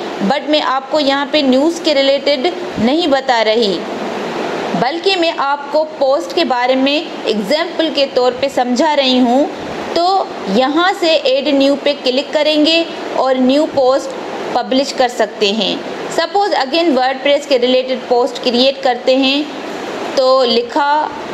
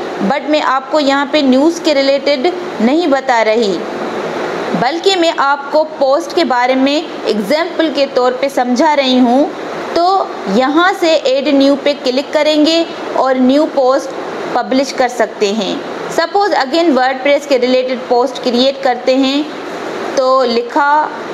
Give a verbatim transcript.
But मैं आपको यहाँ पे न्यूज़ के रिलेटेड नहीं बता रही, बल्कि मैं आपको पोस्ट के बारे में एग्जाम्पल के तौर पे समझा रही हूँ। तो यहाँ से ऐड न्यू पे क्लिक करेंगे और न्यू पोस्ट पब्लिश कर सकते हैं। सपोज़ अगेन वर्डप्रेस के रिलेटेड पोस्ट क्रिएट करते हैं, तो लिखा